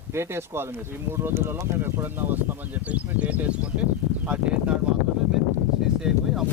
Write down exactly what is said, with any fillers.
Date వేసుకోవాలి మీరు. ఈ మూడు రోజులలో మేము ఎప్పుడన్నా వస్తామని చెప్పేసి మీరు డేట్ వేసుకుంటే ఆ డేట్ నాడు మాత్రమే మీరు సీసీఐకి పోయి